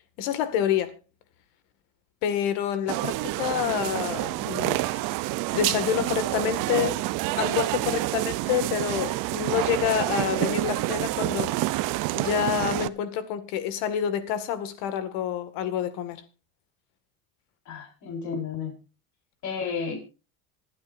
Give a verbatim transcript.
Esa es la teoría, pero en la práctica desayuno correctamente, almuerzo correctamente, pero no llega a venir la cena cuando ya me encuentro con que he salido de casa a buscar algo, algo de comer. Ah, entiendo, ne- Eh,